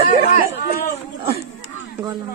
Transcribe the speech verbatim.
गला